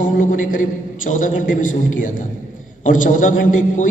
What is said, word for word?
हम लोगों ने करीब चौदह घंटे में शूट किया था और चौदह घंटे कोई